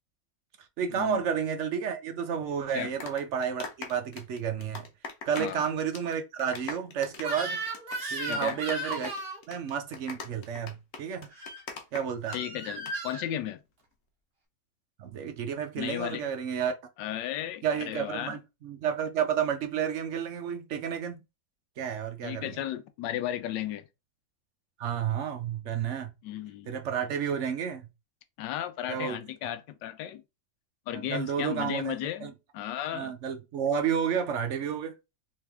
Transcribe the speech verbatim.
तो एक काम और हम्म। करेंगे, चल ठीक है, ये तो सब हो गए, क्या? ये तो भाई पढ़ाई वढ़ाई की बातें कितनी करनी है। कल एक हाँ। काम करी, तू मेरे घर आ जाइयो टेस्ट के बाद, फिर ठीक है। हाफ डे जब मेरे घर में मस्त गेम खेलते हैं यार, ठीक है, क्या बोलता है? ठीक है चल, कौन सी गेम है? अब देख जी टी फाइव खेल नई लेंगे, और वाली? क्या करेंगे यार। अरे क्या ये अरे क्या फिर वाह। मल- क्या फिर क्या पता मल्टीप्लेयर गेम खेल लेंगे, कोई टेकन एगन, क्या है और क्या ठीक है करेंगे। चल, बारी बारी कर लेंगे। हाँ हाँ डन है। हम्म। तेरे पराठे भी हो जाएंगे। हाँ, क्या पराठे, बोलते आंटी के हाथ के पराठे। और हैं? कल गेम्स दो क्या दो काम मजे हो ही जाएंगे मजे। कल। हाँ। हाँ, कल पोहा भी हो गया, पराठे भी हो गए।